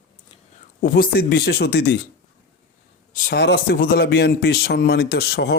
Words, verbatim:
উপস্থিত বিশেষ অতিথি শাহরাস্তি উপজেলা বিএনপির সম্মানিত সহ